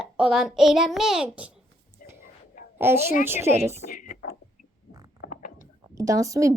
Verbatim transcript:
olan eğlenmek. Evet, şimdi çıkıyoruz. Dans mı?